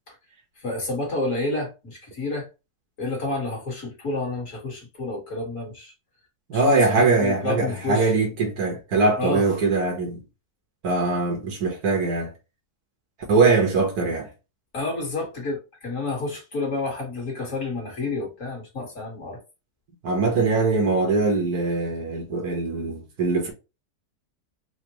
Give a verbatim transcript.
فإصاباتها قليلة مش كتيرة، إلا طبعًا لو هاخش بطولة وأنا مش هاخش بطولة والكلام ده مش مش آه، هي هتحصل حاجة هي حاجة هتضربني في حاجة وشي. ليك أنت كلاعب طبيعي آه. وكده يعني، فمش محتاجة يعني، هواية مش أكتر يعني. آه بالضبط كده، لكن أنا هاخش بطولة بقى وحد ليه كسر لي مناخيري وبتاع مش ناقصة يا عم قرف. عامةً يعني مواضيع ال ال ال في ال